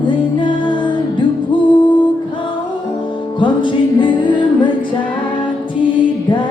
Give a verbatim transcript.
เลยน่าดูภูเขาความช่วยเหลือมาจากที่ใด